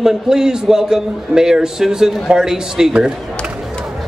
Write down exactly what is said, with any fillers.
Please welcome Mayor Susan Hardy Steger.